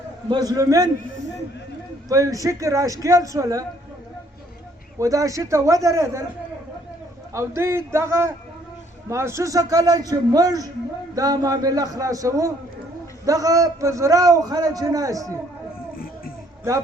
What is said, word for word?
مظلومین په یو شي کې راښکېل شوله و دا شي ته ودرېدل او دوی دغه محسوسه کله چې موږ دا معامله خلاصوو دغه په زراو خلک چې ناست دي